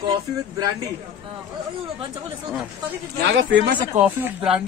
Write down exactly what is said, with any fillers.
Coffee with brandy. Yeah, famous coffee with brandy.